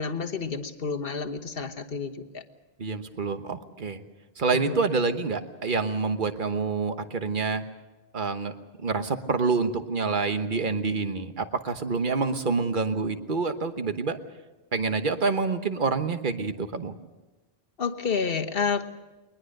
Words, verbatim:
lama sih di jam sepuluh malam, itu salah satunya juga. Di jam sepuluh, oke. Selain itu Mhm. ada lagi nggak yang membuat kamu akhirnya, eee, nge ngerasa perlu untuk nyalain D&D ini? Apakah sebelumnya emang semengganggu itu atau tiba-tiba pengen aja atau emang mungkin orangnya kayak gitu kamu? Oke, eee